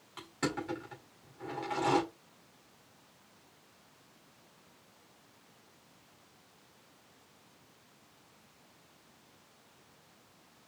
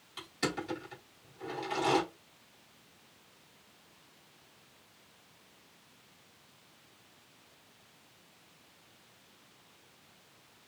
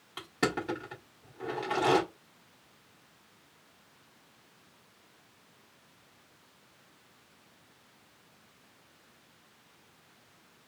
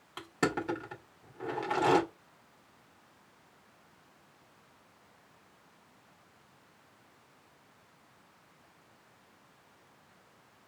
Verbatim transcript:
(no speech)